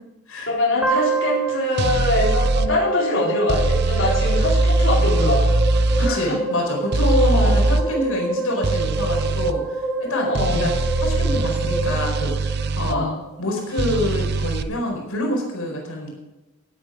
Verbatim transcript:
그러면은 타슈켄트에서 다른 도시를 어디로 가야 돼? 나 지금 타슈켄트밖에 몰라. 그치, 맞아. 보통은 타슈켄트가 인지도가 제일 높아가지고 일단 어. 내가 타슈켄트 갔으니까 그 어, 모스크 거기 유명한 블루 모스크 같은